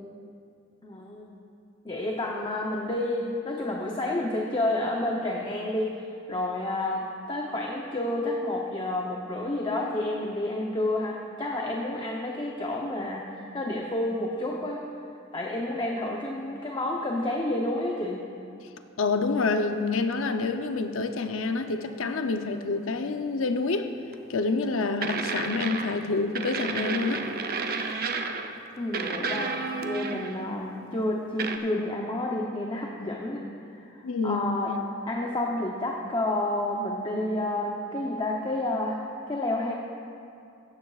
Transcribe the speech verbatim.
Vậy tầm, à, mình đi nói chung là buổi sáng mình sẽ chơi ở bên Tràng An đi, rồi, à, tới khoảng trưa chắc một giờ một rưỡi gì đó chị em mình đi ăn trưa ha. Chắc là em muốn ăn mấy cái chỗ mà nó địa phương một chút á, tại em muốn đem thử cái cái món cơm cháy dê núi á chị. Ờ đúng rồi, nghe nói là nếu như mình tới Tràng An á thì chắc chắn là mình phải thử cái dê núi á. Kiểu giống như là đặc sản mình phải thử khi tới Tràng An luôn á. Ừm, vậy ra quê mình, ờ, chưa chưa chưa đi ăn món đó đi, nghe nó hấp dẫn. Ờ, Ừm. ăn xong thì chắc, ơ, mình đi, ơ, cái gì ta, cái, ơ, cái leo hang